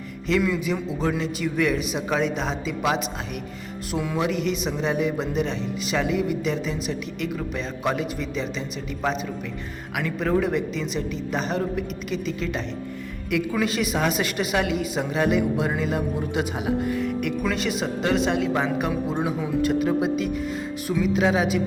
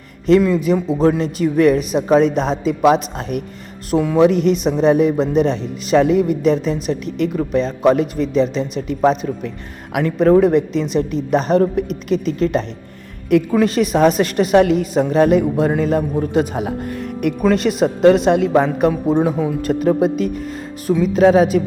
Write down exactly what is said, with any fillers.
हे म्युझियम उघडण्याची वेळ सकाळी दहा ते पाच आहे. सोमवारी हे संग्रहालय बंद राहील. शालेय विद्यार्थ्यांसाठी एक रुपया, कॉलेज विद्यार्थ्यांसाठी पाच रुपये आणि प्रौढ व्यक्तींसाठी दहा रुपये इतके तिकीट आहे. एकोणीसशे सहासष्ट साली संग्रहालय उभारणीला मुहूर्त झाला. एकोणीसशे सत्तर साली बांधकाम पूर्ण होऊन छत्रपती सुमित्राराजे